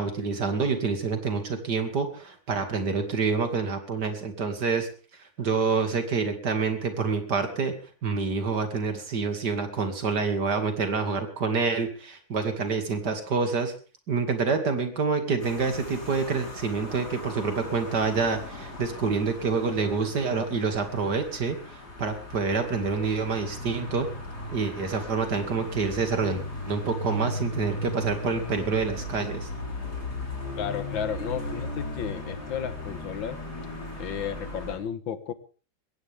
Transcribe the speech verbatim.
utilizando y utilicé durante mucho tiempo para aprender otro idioma con el japonés. Entonces, yo sé que directamente por mi parte, mi hijo va a tener sí o sí una consola y voy a meterlo a jugar con él, voy a explicarle distintas cosas. Me encantaría también como que tenga ese tipo de crecimiento de que por su propia cuenta vaya descubriendo qué juegos le gusta y, a lo- y los aproveche para poder aprender un idioma distinto y de esa forma también como que irse desarrollando un poco más sin tener que pasar por el peligro de las calles. Claro, claro. No, fíjate que esto de las consolas, eh, recordando un poco.